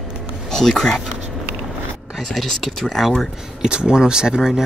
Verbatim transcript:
Holy crap. Guys, I just skipped through an hour. It's one oh seven right now.